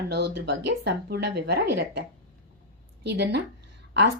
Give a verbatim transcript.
ಅನ್ನೋದ್ರ ಬಗ್ಗೆ ಸಂಪೂರ್ಣ ವಿವರ ಇರುತ್ತೆ. ಇದನ್ನ ಆಸ್ತಿ